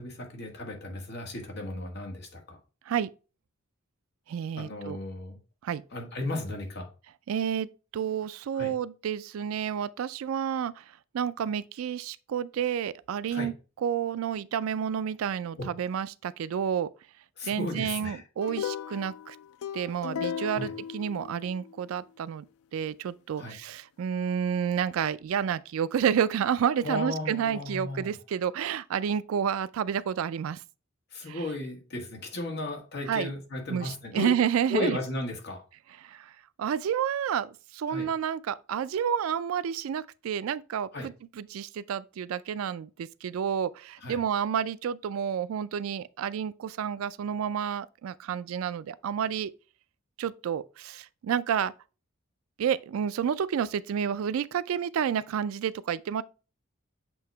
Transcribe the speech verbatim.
旅先で食べた珍しい食べ物は何でしたか？はい。あえっとの、はい。ああります？何か。えっと、はい。そうですね、私はなんかメキシコでアリンはい。コの炒め物みたいのを食お、べましたけど、全すごいです然ね。美味しくなくって、まあ、ビジュアルはい。的にもアリンコだったので、ちょっと、はい。うーん、なんか嫌な記憶というか、あまりあ楽しくない記憶ですあ、けど、アリンコは食べたことあります。すごいですね。貴重な体はい。験されてむし ますね。どういうどういう味なんですか？味は、そんなはい。なんか、味もあんまりしなくて、なんかはい。プチプチしてたっていうだけなんですけど、はい。でもあんまりちょっともうほんとにアリンコさんがそのままな感じなので、あまりちょっとなんか、え、うん、その時の説明はふりかけみたいな感じでとか言ってま